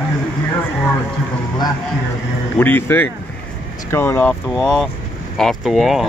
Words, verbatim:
Here or to the left here? What do you think? It's going off the wall. Off the wall.